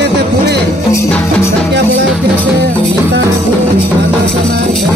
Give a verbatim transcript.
Puring, saya mulai biasa kita sama